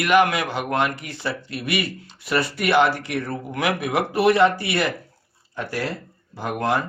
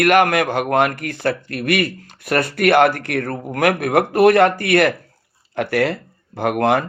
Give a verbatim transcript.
लीला में भगवान की शक्ति भी सृष्टि आदि के रूप में विभक्त हो जाती है। अतः भगवान